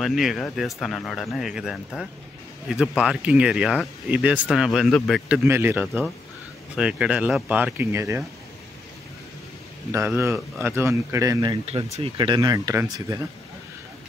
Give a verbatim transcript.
ಬನ್ನಿ ಈಗ ದೇವಸ್ಥಾನ ನೋಡೋಣ ಹೇಗಿದೆ ಅಂತ. ಇದು ಪಾರ್ಕಿಂಗ್ ಏರಿಯಾ. ಈ ದೇವಸ್ಥಾನ ಬಂದು ಬೆಟ್ಟದ ಮೇಲೆ ಇರೋದು. ಸೊ ಈ ಕಡೆ ಎಲ್ಲ ಪಾರ್ಕಿಂಗ್ ಏರಿಯಾ. ಅದು ಅದು ಒಂದು ಕಡೆಯಿಂದ ಎಂಟ್ರೆನ್ಸ್, ಈ ಕಡೆನೂ ಎಂಟ್ರೆನ್ಸ್ ಇದೆ.